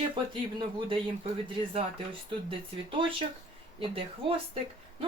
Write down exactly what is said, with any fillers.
Ще потрібно буде їм повідрізати ось тут, де цвіточок і де хвостик.